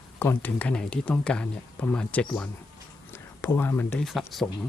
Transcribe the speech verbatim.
ก่อนถึงแขนงที่ต้องการเนี่ยประมาณเจ็ดวันเพราะว่ามันได้สะสม